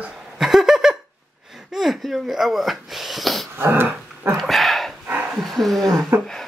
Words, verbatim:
Junge, aua.